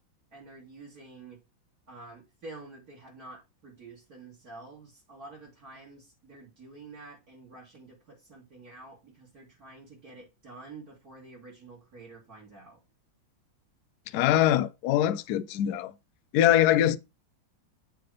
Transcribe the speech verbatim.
and they're using um, film that they have not produced themselves, a lot of the times they're doing that and rushing to put something out because they're trying to get it done before the original creator finds out. Ah, well, that's good to know. Yeah, I, I guess